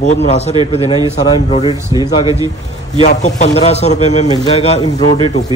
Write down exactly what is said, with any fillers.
बहुत मुनासिब रेट पे देना है। ये सारा एम्ब्रॉयडर्ड स्लीव्स आ गए जी, ये आपको पंद्रह सौ रुपए में मिल जाएगा एम्ब्रॉयडर्ड टोपी।